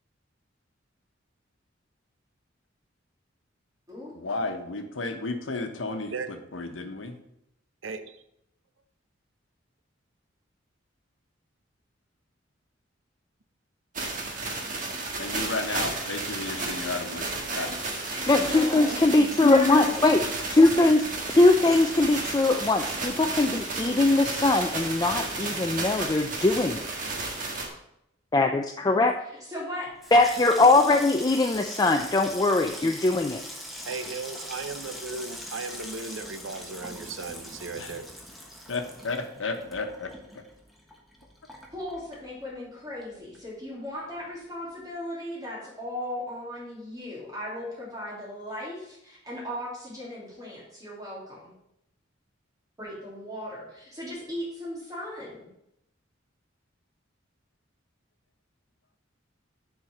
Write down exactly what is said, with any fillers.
Why? We played we played a Tony There, clip for you, didn't we? hey, And you ran out. Basically, you're you're out of it. That two things can be true at once. Wait, two things two things can be true at once. People can be eating the sun and not even know they're doing it. That is correct. So what? Beth, you're already eating the sun. Don't worry, you're doing it. hey, Nils, I am the moon. I am the moon that revolves around your sun. You see right there. Pulls that make women crazy. So if you want that responsibility, that's all on you. I will provide the life and oxygen and plants. You're welcome. Breathe the water. So just eat some sun.